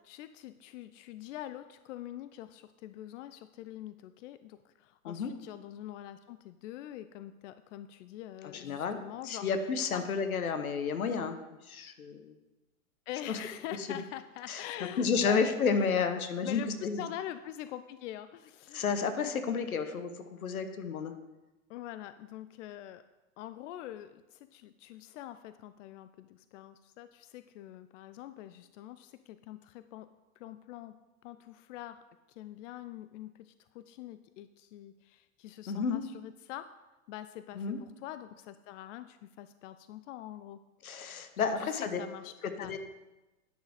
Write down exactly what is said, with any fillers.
Tu sais, tu tu tu dis à l'autre, tu communiques genre sur tes besoins et sur tes limites, OK? Donc Mmh ensuite, mh. genre dans une relation, tu es deux et comme tu as comme tu dis, En heu, général, justement, s'il y genre a plus, c'est un peu la galère, mais il y a moyen, hein. Je je pense que c'est possible. Après, j'ai jamais fait, mais heu, Mais j'imagine que le ça plus tu en existe. as, le plus c'est compliqué, hein. Ça ça après, c'est compliqué, ouais, faut faut composer avec tout le monde, hein. Voilà, donc heu, en gros, heu, tu sais, tu tu le sais, en fait, quand tu as eu un peu d'expérience, tout ça, tu sais que, par exemple, bah, justement, tu sais que quelqu'un de très pan plan-plan, pantouflard, qui aime bien une une petite routine et qui et qui qui se sent Mmh mh. rassuré de ça, bah, c'est pas fait pour Mmh. toi, donc ça sert à rien que tu lui fasses perdre son temps, en gros. Parce Bah, que tu après, ça sais que ça dépend, parce que marchera tu as pas. des